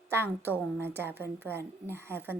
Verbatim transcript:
ตั้งตรงนะจ๊ะเพื่อนๆเนี่ยให้เพิ่น